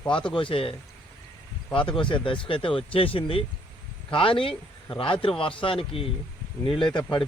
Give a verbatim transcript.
కోత కోసే కోత కోసే దశకైతే వచ్చేసింది. కానీ రాత్రి వర్షానికి నీళ్ళైతే పడి